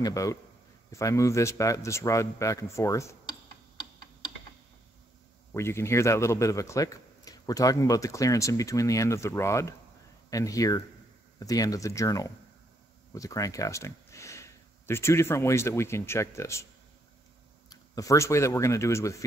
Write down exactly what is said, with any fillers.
about, if I move this back, this rod back and forth, where you can hear that little bit of a click, we're talking about the clearance in between the end of the rod and here at the end of the journal with the crank casting. There's two different ways that we can check this. The first way that we're going to do is with